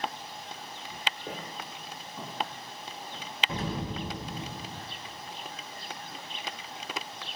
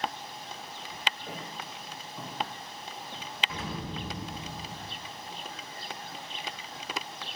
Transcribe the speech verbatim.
(no speech)